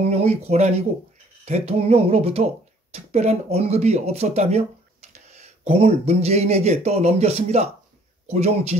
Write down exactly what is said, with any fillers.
대통령의 고난이고 대통령으로부터 특별한 언급이 없었다며 공을 문재인에게 떠넘겼습니다. 고종 지